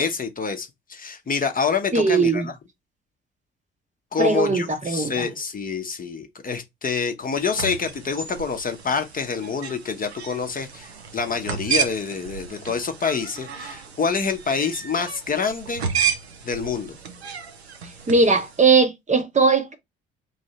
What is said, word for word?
ese y todo eso. Mira, ahora me toca a mí, Sí, ¿verdad? Como yo pregunta, sé, pregunta. sí, sí, este, como yo sé que a ti te gusta conocer partes del mundo y que ya tú conoces la mayoría de, de- de- de todos esos países, ¿cuál es el país más grande del mundo? Mira, eh, estoy